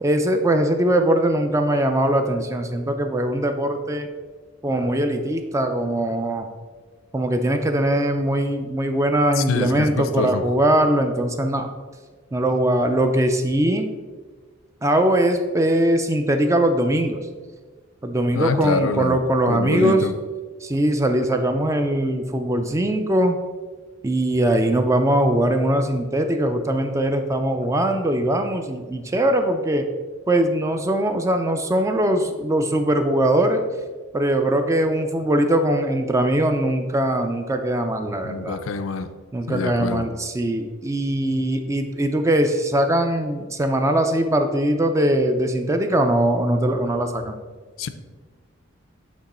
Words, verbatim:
Ese, pues ese tipo de deporte nunca me ha llamado la atención. Siento que pues es un deporte como muy elitista, como, como que tienes que tener muy, muy buenos Sí, es que es implementos para costoso. jugarlo, entonces no, no lo jugaba. Lo que sí hago es, es sintética los domingos. Los domingos Ah, con, claro, con los, con los amigos, futbolito. sí, salí, sacamos el fútbol cinco y ahí nos vamos a jugar en una sintética. Justamente ayer estamos jugando y vamos, y, y chévere porque pues no somos, o sea, no somos los, los superjugadores, pero yo creo que un futbolito con, entre amigos nunca, nunca queda mal, la No verdad. cae mal. Estoy Nunca de cae acuerdo. mal, sí. ¿Y, y, y tú qué? ¿Sacan semanal así partiditos de, de sintética o no, o no, te, la- o no la sacan? Sí,